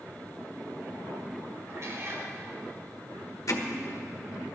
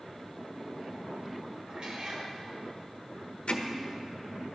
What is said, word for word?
(no speech)